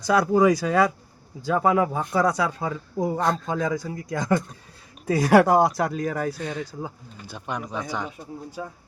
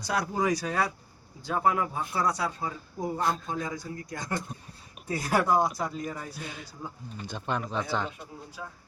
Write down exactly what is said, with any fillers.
अचार पो रहेछ यार, जापानमा भर्खर अचार फल आम फलेर रहेछन् कि क्या त्यहाँबाट अचार लिएर आइसकेको रहेछ। ल जापानको अचार सक्नुहुन्छ।